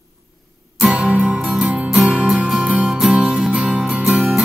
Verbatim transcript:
(no speech)